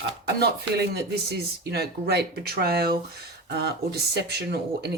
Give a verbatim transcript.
I'm not feeling that this is, you know, great betrayal uh, or deception or anything